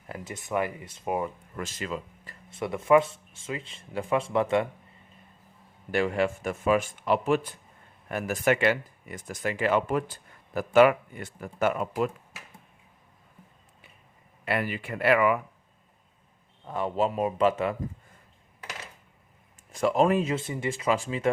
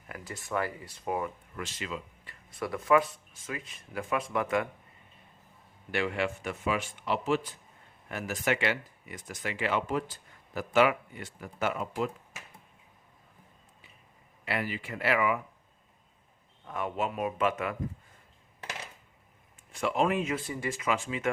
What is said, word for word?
and this slide is for receiver. So the first switch, the first button, they will have the first output, and the second is the second output, the third is the third output, and you can add on uh, one more button. So only using this transmitter